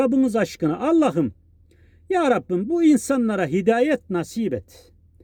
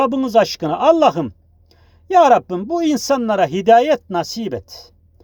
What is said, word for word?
Rabbiniz aşkına Allah'ım, Ya Rabbim bu insanlara hidayet nasip et.